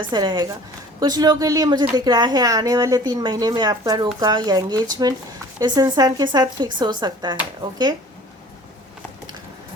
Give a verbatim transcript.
से रहेगा। कुछ लोगों के लिए मुझे दिख रहा है आने वाले तीन महीने में आपका रोका या एंगेजमेंट इस इंसान के साथ फिक्स हो सकता है। ओके,